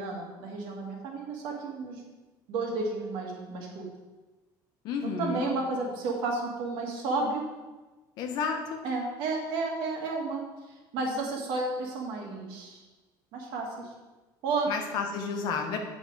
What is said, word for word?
na região da minha família, só que uns dois dedinhos mais, mais curtos. Uhum. Então também é uma coisa, se eu faço um tom mais sóbrio. Exato. É, é, é, é, é uma. Mas os acessórios são mais, mais fáceis. Ou, mais fáceis de usar, né?